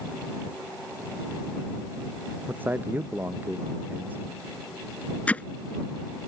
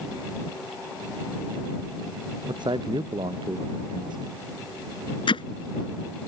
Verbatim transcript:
What side do you belong to?